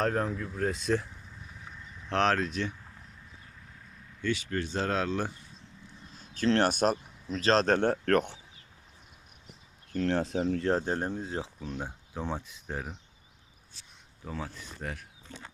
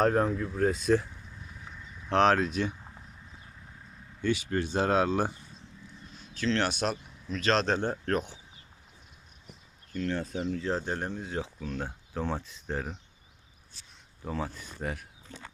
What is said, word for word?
Hayvan gübresi harici hiçbir zararlı kimyasal mücadele yok. Kimyasal mücadelemiz yok bunda. Domateslerin, domatesler